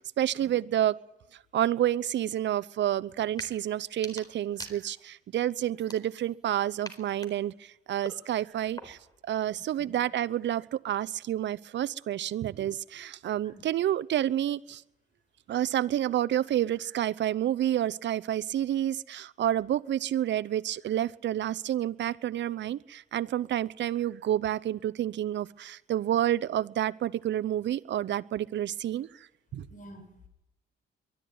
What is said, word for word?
especially with the ongoing season of um current season of Stranger Things, which delves into the different powers of mind and uh, sci-fi. Uh, so with that, I would love to ask you my first question, that is, um, can you tell me uh, something about your favorite sci-fi movie or sci-fi series, or a book which you read which left a lasting impact on your mind, and from time to time you go back into thinking of the world of that particular movie or that particular scene? Yeah.